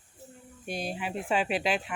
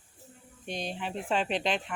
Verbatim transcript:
ที่ให้พี่สร้อยเพชรได้ท